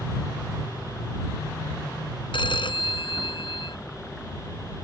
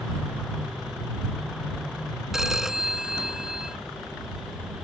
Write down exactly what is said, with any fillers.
(no speech)